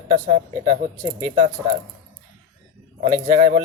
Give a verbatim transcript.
একটা সাপ, এটা হচ্ছে বেতাছড়ার, অনেক জায়গায় বলে